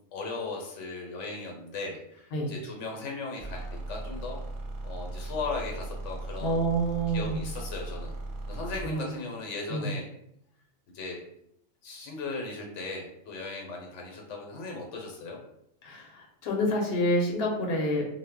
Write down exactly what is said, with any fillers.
어려웠을 여행이었는데 이제 네. 두 명 세 명이 가니까 좀 더 어 이제 수월하게 갔었던 그런 기억이 어. 있었어요 저는. 선생님 어. 같은 경우는 네. 예전에 이제 싱글이실 때 또 여행 많이 다니셨다고 했는데 선생님은 어떠셨어요? 저는 사실 싱가포르에